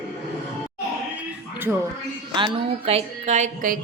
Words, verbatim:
જો આનું કાંઈક કાંઈક કંઈક